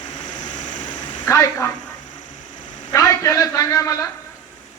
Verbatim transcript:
काय काम काय केलं सांगा मला.